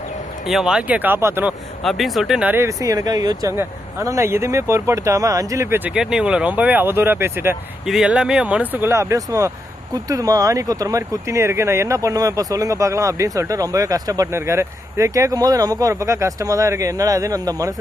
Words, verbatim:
என் வாழ்க்கையை காப்பாற்றணும் அப்படின்னு சொல்லிட்டு நிறைய விஷயம் எனக்காக யோசிச்சாங்க. ஆனால் நான் எதுவுமே பொருட்படுத்தாமல் அஞ்சலி பேச்சை கேட்டு நீ உங்களை ரொம்பவே அவதூறாக பேசிட்டேன். இது எல்லாமே என் மனசுக்குள்ளே அப்படியே சும்மா குத்துதுமா, ஆணி குத்துற மாதிரி குத்தினே இருக்குது. நான் என்ன பண்ணுவேன் இப்போ சொல்லுங்க பார்க்கலாம் அப்படின்னு சொல்லிட்டு ரொம்பவே கஷ்டப்பட்டு இருக்காரு. இதை கேட்கும் போது நமக்கும் ஒரு பக்கம் கஷ்டமாக தான் இருக்குது. என்னடா அது அந்த மனசு